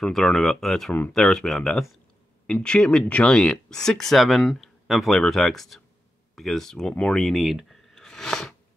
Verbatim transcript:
from Throne of, that's from Theros Beyond Death. Enchantment Giant, six seven, and flavor text, because what more do you need?